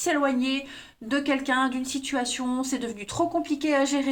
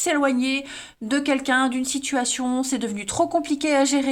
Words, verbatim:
s'éloigner de quelqu'un, d'une situation, c'est devenu trop compliqué à gérer.